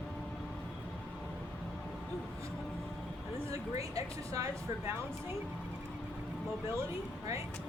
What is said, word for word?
And this is a great exercise for balancing, mobility, right?